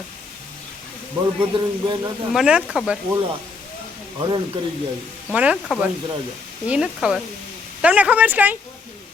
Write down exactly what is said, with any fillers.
બળભદ્રની બેન હતા મને નથી ખબર ઓલા હરણ કરી ગયા મને નથી ખબર એ નથી ખબર તમને ખબર છે કાંઈ